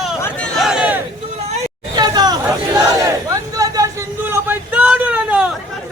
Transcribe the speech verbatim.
బంగ్లాదేశ్ హిందువులపై దాడులను